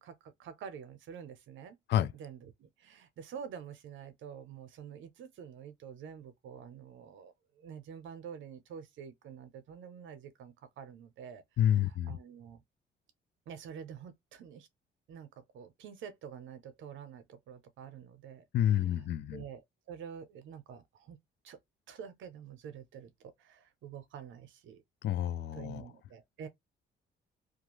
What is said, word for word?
かかかかるようにするんですね、はい。全部に。で、そうでもしないと、もうそのいつつの糸を全部こうあの、ね、順番通りに通していくなんてとんでもない時間かかるので、うん、うあん。の、ね、それでほんとに、ひなんかこうピンセットがないと通らないところとかあるので、うんうんうんうん。で、それをえ、なんかほんちょっとだけでもずれてると動かないし、あというのあ。で、え